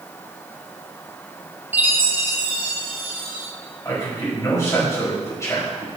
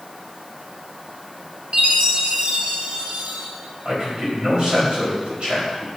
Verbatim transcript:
I could give no sense of the channel.